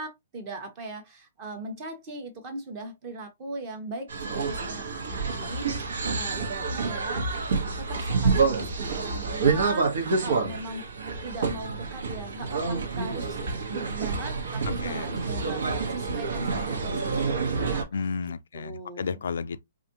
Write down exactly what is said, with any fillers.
tidak apa ya, eee, mencaci, itu kan sudah perilaku yang baik gitu ya sebenarnya. Jadi, eee, ibaratnya adalah tetap sopan aja sebagai orang tua. Renata, take this Kalau one. memang tidak mau dekat ya nggak apa-apa, kita harus deket banget, tapi jaraknya jangan banget, sesuaikan saja porsinya gitu, Kak. Mmm, oke. Oke deh Gitu. kalau gitu.